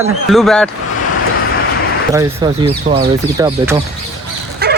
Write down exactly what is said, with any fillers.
ਲੂ ਬੈਠ। ਗਾਇਸ ਅਸੀਂ ਉੱਥੋਂ ਆ ਗਏ ਸੀ ਢਾਬੇ ਤੋਂ